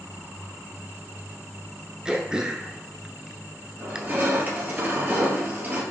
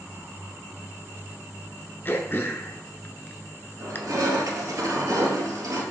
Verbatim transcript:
(no speech)